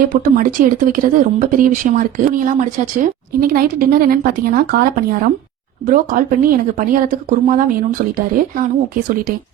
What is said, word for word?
போட்டு மடிச்சு எடுத்து வைக்கிறது ரொம்ப பெரிய விஷயமா இருக்கு. துணியெல்லாம் மடிச்சாச்சு. இன்னைக்கு நைட்டு டின்னர் என்னன்னு பாத்தீங்கன்னா கார பணியாரம். ப்ரோ கால் பண்ணி எனக்கு பணியாரத்துக்கு குருமா தான் வேணும்னு சொல்லிட்டாரு. நானும் ஓகே சொல்லிட்டேன்.